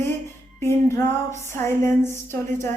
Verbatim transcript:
Pin drop silence চলে যায়।